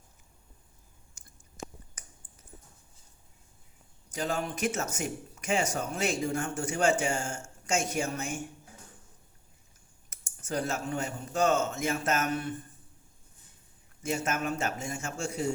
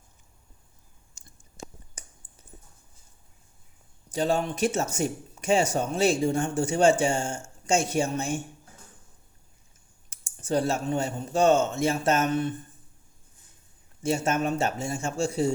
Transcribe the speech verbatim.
จะลองคิดหลักสิบแค่สองเลขดูนะครับดูที่ว่าจะใกล้เคียงไหมส่วนหลักหน่วยผมก็เรียงตามเรียงตามลำดับเลยนะครับก็คือ